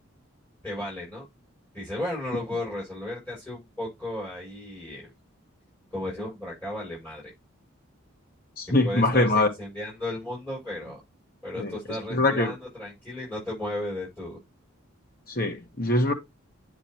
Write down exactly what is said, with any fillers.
te vale, ¿no? Dices, bueno, no lo puedo resolver, te hace un poco ahí, eh, como decimos por acá, vale madre. Que Sí, puede vale, estarse madre. incendiando el mundo, pero, pero tú Eh, estás es verdad que respirando tranquilo y no te mueve de tu, sí, y es verdad